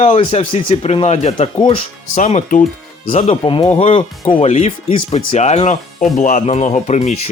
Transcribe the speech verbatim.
Виявлялися всі ці принаддя також саме тут, за допомогою ковалів і спеціально обладнаного приміщення.